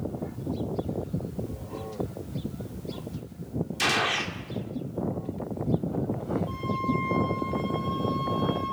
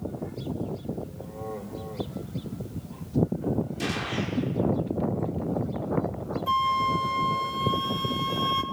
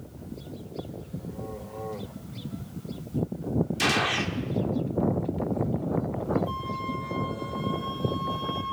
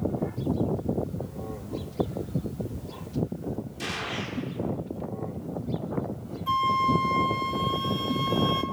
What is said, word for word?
(no speech)